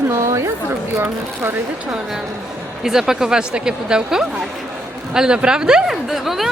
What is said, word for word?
No, ja zrobiłam wczoraj wieczorem. I zapakowałaś takie pudełko? Tak. Ale naprawdę? Bo